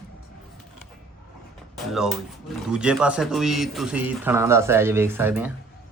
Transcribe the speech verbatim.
ਲਓ ਦੂਜੇ ਪਾਸੇ ਤੋਂ ਵੀ ਤੁਸੀਂ ਥਣਾ ਦਾ ਸਾਈਜ਼ ਵੇਖ ਸਕਦੇ ਆ।